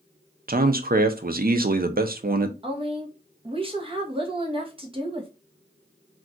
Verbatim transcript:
Tom's craft was easily the best one at. Only we shall have little enough to do with